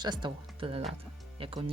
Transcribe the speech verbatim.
Przestał tyle lat jako